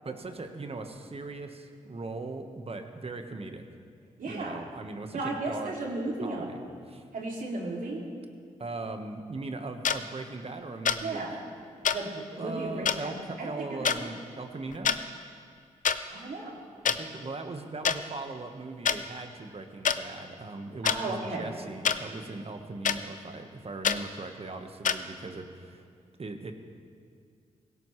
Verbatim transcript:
But such a, you know, a serious role, but very comedic. Yeah. You know, I mean, it was such now, a I guess there's a movie comedy. on it. Have you seen the movie? Um, you mean of, of Breaking Bad or of movie? Yeah. The movie of Breaking Bad. El, El, El, um, El Camino? I don't know. I think, well, that was that was a follow-up movie they had to Breaking Bad. Um, it was oh, okay. Jesse that was in El Camino, if I if I remember correctly, obviously, because it it. it